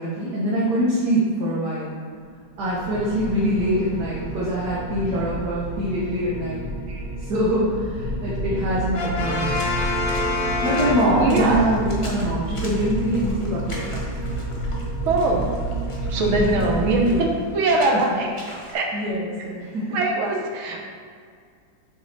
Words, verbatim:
and then I couldn't sleep for a while. I fell asleep really late at night because I had ate a lot of, lot of tea late at night. So it, it has been um, but your mom, yeah, it's my mom. She's a really, really busy bucket. Oh, so then no, we have we have our money. Yes. My was